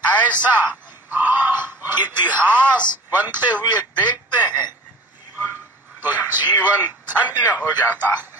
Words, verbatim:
ऐसा इतिहास बनते हुए देखते हैं तो जीवन धन्य हो जाता है।